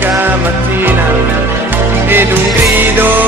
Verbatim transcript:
mattina ed un grido